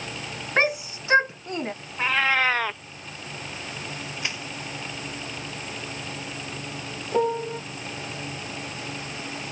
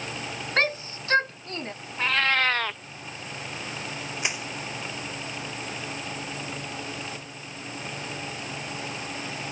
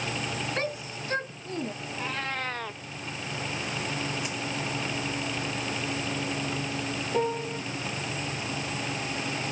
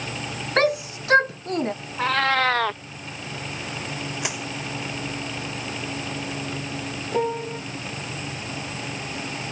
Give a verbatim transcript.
Mister Peanut. Ah.